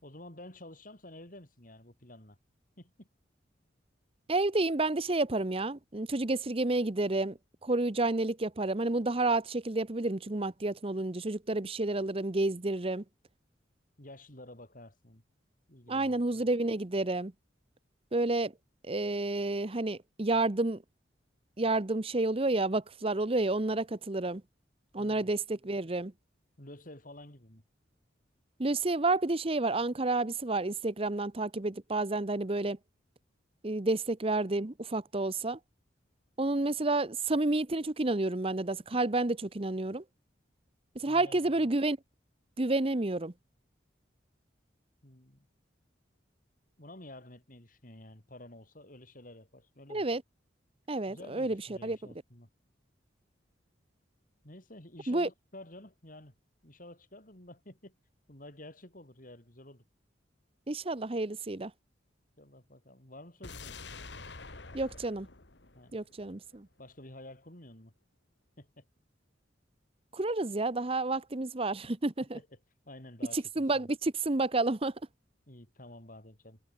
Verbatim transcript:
O zaman ben çalışacağım, sen evde misin yani bu planla? Evdeyim ben de şey yaparım ya. Çocuk esirgemeye giderim. Koruyucu annelik yaparım. Hani bunu daha rahat şekilde yapabilirim çünkü maddiyatın olunca. Çocuklara bir şeyler alırım, gezdiririm. Yaşlılara bakarsın, Aynen huzur ilgilenirsin. evine giderim. Böyle eee, hani yardım yardım şey oluyor ya, vakıflar oluyor ya, onlara katılırım. Onlara Hmm. destek veririm. LÖSEV falan gibi mi? Lucy var, bir de şey var, Ankara abisi var, Instagram'dan takip edip bazen de hani böyle e, destek verdiğim, ufak da olsa. Onun mesela samimiyetine çok inanıyorum ben de. Nedense kalben de çok inanıyorum. Mesela herkese böyle Gerçekten. güven güvenemiyorum. Hmm. Buna mı yardım etmeyi düşünüyorsun yani? Paran olsa öyle şeyler yaparsın. Öyle mi? Evet, evet Güzel bir öyle bir şeyler düşünceymiş yapabilirim. aslında. Neyse Bu inşallah çıkar canım yani. İnşallah çıkar da bunlar, bunlar gerçek olur yani, güzel olur. inşallah hayırlısıyla. İnşallah bakalım. Var mı söyleyeceğim bir şey? Yok canım. He. Yok canım sağ ol. Başka bir hayal kurmuyor mu? Kurarız ya, daha vaktimiz var. Aynen, Bir daha çıksın bak, çekilsin. bir çıksın bakalım. İyi tamam, badem canım.